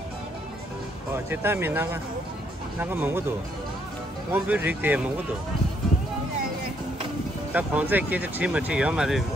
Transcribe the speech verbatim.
어, 제 다음에 나가 나가 먹어도 원불 릭대 먹어도 다 방在给的这么这样嘛的